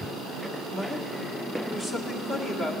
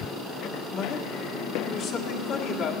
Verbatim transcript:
What? There's something funny about